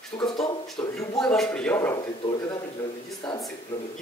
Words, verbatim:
Штука в том, что любой ваш прием работает только на определенной дистанции. На других